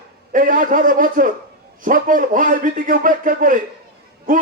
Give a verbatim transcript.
এই আঠারো বছর সকল ভয় ভীতিকে উপেক্ষা করে